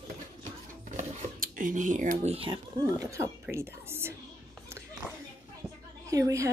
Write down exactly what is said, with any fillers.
And here we have, oh, look how pretty that is. Here we have